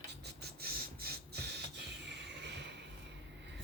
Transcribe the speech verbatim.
(no speech)